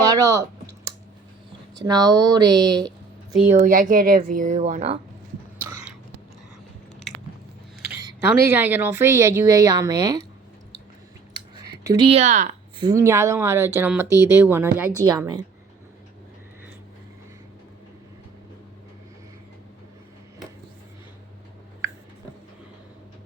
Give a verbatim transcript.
ကတော့ကျွန်တော်တို့တွေဗီဒီယိုရိုက်ခဲ့တဲ့ဗီဒီယိုလေးပေါ့နော်နောက်နေ့ကျရင်ကျွန်တော် face ရိုက်ယူရရမယ်ဒုတိယ view များဆုံးကတော့ကျွန်တော်မတည်သေးဘူးပေါ့နော်ရိုက်ကြည့်ရမယ်